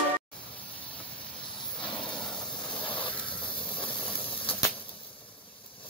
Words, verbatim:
(no speech)